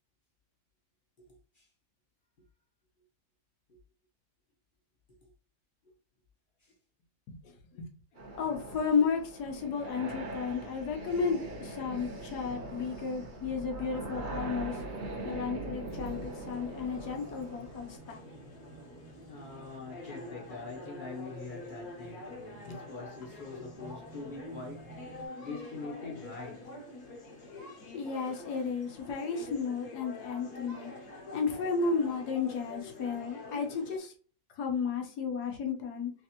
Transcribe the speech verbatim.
Oh, for a more accessible entry point, I recommend some Chad Beaker. He is a beautiful, almost melancholic trumpet sound and a gentle vocal style. Uh, Chet Baker, I think I will hear that name. His voice is so supposed to be quite distinctive, right? Yes, it is very smooth and intimate. And for a more modern jazz fare, I'd suggest Kamasi Washington.